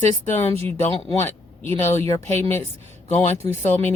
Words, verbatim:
systems. You don't want, you know, your payments going through so many